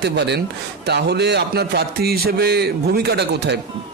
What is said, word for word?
পারেন তাহলে আপনার প্রার্থী হিসেবে ভূমিকাটা কোথায়?